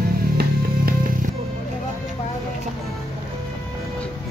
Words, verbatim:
(no speech)